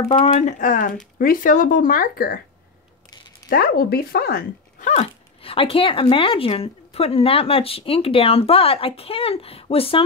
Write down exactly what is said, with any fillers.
Bond um, refillable marker. That will be fun. Huh. I can't imagine putting that much ink down, but I can with some